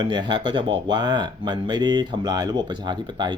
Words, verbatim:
เนี่ยฮะก็จะบอกว่ามันไม่ได้ทำลายระบบประชาธิปไตย